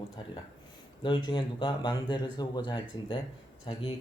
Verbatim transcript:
못하리라. 너희 중에 누가 망대를 세우고자 할진대 자기